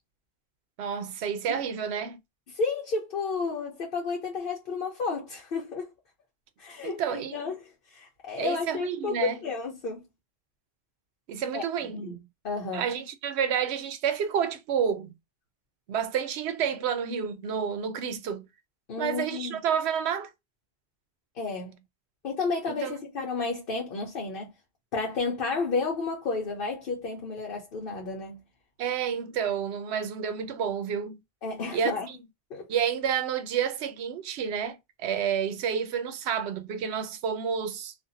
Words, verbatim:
Nossa, isso é horrível, né? Sim, tipo, você pagou oitenta reais por uma foto. Então, e Então, eu isso é achei um ruim, pouco né? tenso. Isso é muito ruim. A Aham. gente, na verdade, a gente até ficou, tipo, bastante tempo lá no Rio, no, no Cristo. Mas a gente não Hum, tava vendo nada. é. E também talvez Então, vocês ficaram mais tempo, não sei, né? Pra tentar ver alguma coisa. Vai que o tempo melhorasse do nada, né? é, então, não- mas não deu muito bom, viu? É, E vai. assim, e ainda no dia seguinte, né? É, isso aí foi no sábado, porque nós fomos.